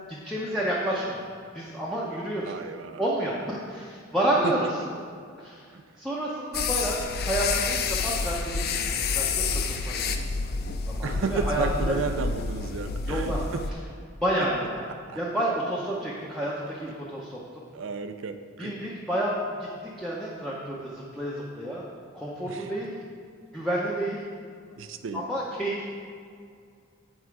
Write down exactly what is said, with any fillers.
Gideceğimiz yer yaklaşmıyor. Biz ama yürüyoruz. Olmuyor. Varamıyoruz. Sonrasında bayağı hayatımda ilk defa traktörü traktör satılmak. Traktörü nereden buldunuz ya? Yoldan. Bayağı. Yani bayağı otostop çektik. Hayatımdaki ilk otostoptu. Harika. Bildik bayağı gittik yani traktörde zıplaya zıplaya. Konforlu değil, güvenli değil. Hiç değil. Ama keyif.